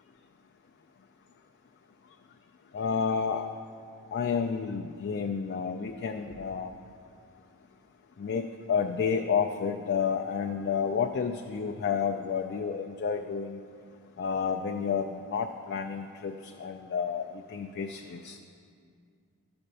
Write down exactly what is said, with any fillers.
Uh, I am game. Uh, we can uh, make a day of it. Uh, and uh, what else do you have? Uh, do you enjoy doing uh, when you're not planning trips and uh, eating pastries?